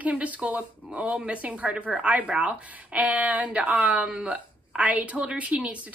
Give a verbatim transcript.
came to school with a little missing part of her eyebrow, and um, I told her she needs to